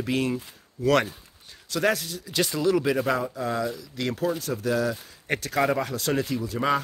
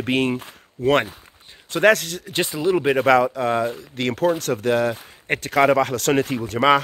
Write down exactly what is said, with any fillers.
being one. So that's just a little bit about uh, the importance of the I'tiqad of Ahl Sunnati wal Jama'ah.